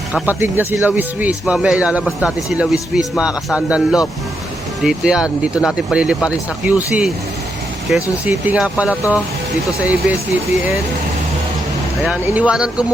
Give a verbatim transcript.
Kapatid niya sila Wiswis. Mamaya ilalabas natin sila Wiswis, mga kasandanlop. Dito yan, dito natin paliliparin sa Q C Quezon City nga pala to, dito sa A B S C B N. Ayan, iniwanan ko